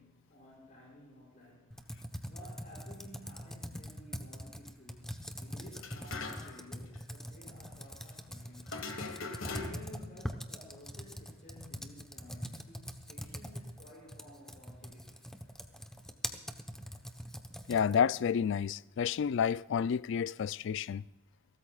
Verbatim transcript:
on timing of that. Not everything happens when we want it to. Lyrics are not failures, but they are part of communication. Even when the roses picture is released dramatically, patience is quite a form of positivity. Yeah, that's very nice. Rushing life only creates frustration.